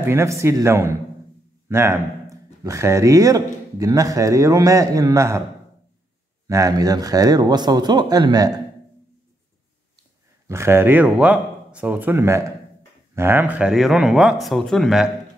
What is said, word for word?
بنفس اللون. نعم، الخرير قلنا خرير ماء النهر. نعم، إذا الخرير هو صوت الماء. الخرير هو صوت الماء. نعم، خرير هو صوت الماء.